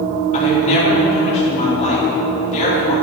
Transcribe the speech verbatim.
I have never been punished in my life, therefore